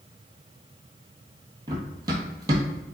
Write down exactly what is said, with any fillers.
(no speech)